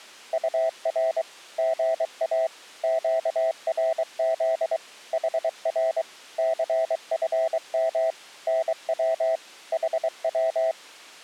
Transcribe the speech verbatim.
(no speech)